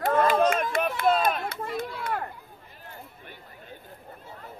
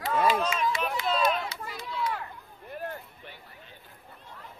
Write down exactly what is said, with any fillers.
Nice.